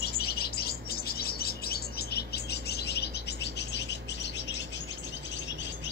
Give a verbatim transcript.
(no speech)